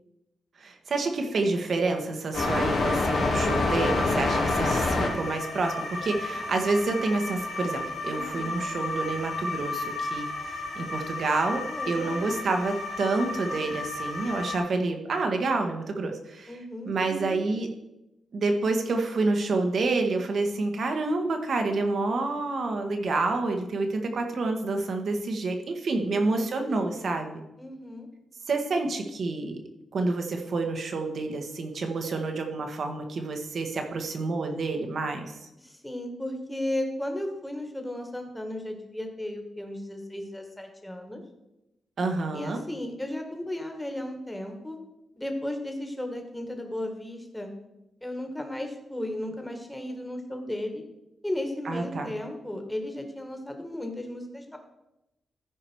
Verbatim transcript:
Você acha que fez diferença essa sua ida, assim, no show dele? Você acha que você ficou mais próxima? Porque às vezes eu tenho a sensa por exemplo, eu fui num show do Ney Matogrosso aqui em Portugal, eu não gostava tanto dele assim, eu achava ele: "Ah, legal, Ney Matogrosso". Uhum. Mas aí, depois que eu fui no show dele, eu falei assim: "Caramba, cara, ele é mó legal, ele tem oitenta e quatro anos dançando desse jeito", enfim, me emocionou, sabe. Uhum. Você sente que quando você foi no show dele, assim, te emocionou de alguma forma que você se aproximou dele mais? Sim, porque quando eu fui no show do Luan Santana eu já devia ter o quê? Uns dezesseis, dezessete anos. E Aham. assim, eu já acompanhava ele há um tempo, depois desse show da Quinta da Boa Vista, eu nunca mais fui, nunca mais tinha ido num show dele, e nesse Ah, meio tá. tempo ele já tinha lançado muitas músicas novas.